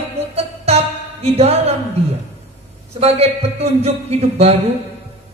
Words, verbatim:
hidupmu tetap di dalam Dia sebagai petunjuk hidup baru